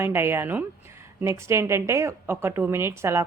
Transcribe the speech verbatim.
అయ్యాను. నెక్స్ట్ ఏంటంటే ఒక టూ మినిట్స్ అలా